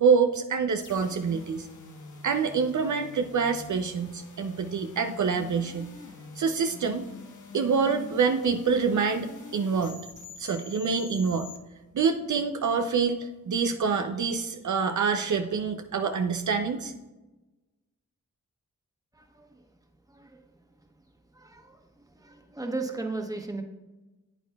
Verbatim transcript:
hopes, and responsibilities. And improvement requires patience, empathy, and collaboration. So system evolve when people remain involved. Sorry, remain involved. Do you think or feel these con- these uh, are shaping our understandings? Uh, this conversation